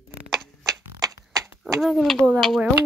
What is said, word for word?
I'm not gonna go that way. I'm